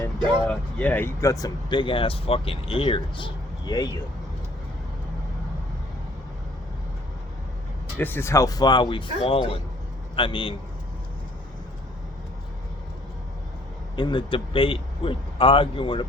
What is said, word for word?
And uh, yeah, he's got some big ass fucking ears. Yeah. This is how far we've fallen. I mean, in the debate, we're arguing